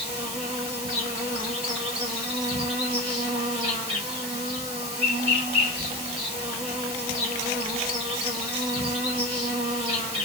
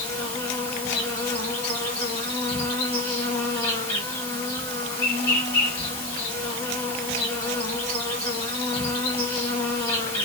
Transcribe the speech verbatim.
(no speech)